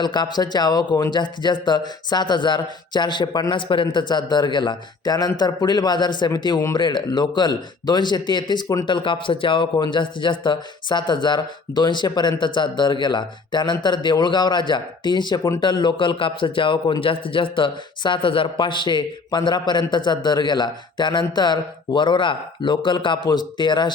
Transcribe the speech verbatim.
कापसाची आवक होऊन जास्तीत जास्त सात हजार चारशे पन्नास पर्यंतचा दर गेला। त्यानंतर पुढील बाजार समिती उमरेड लोकल दोनशे तेहतीस क्विंटल कापसाची आवक होऊन जास्तीत जास्त सात हजार दोनशे पर्यंतचा दर गेला। त्यानंतर देऊळगाव राजा तीनशे क्विंटल लोकल कापसाची आवक होऊन जास्तीत जास्त सात हजार पाचशे पंधरा पर्यंतचा दर गेला। त्यानंतर वरोरा लोकल कापूस तेरा